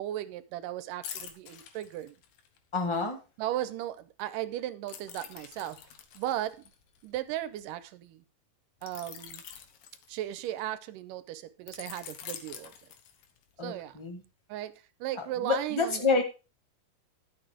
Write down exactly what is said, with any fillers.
knowing it that I was actually being triggered. Uh-huh. I was no I, I didn't notice that myself. But the therapist actually um she she actually noticed it because I had a video of it. So yeah, Okay. right? Like Uh, but relying that's on very